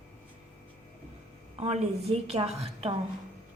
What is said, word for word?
en les écartant.